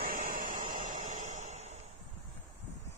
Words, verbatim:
(no speech)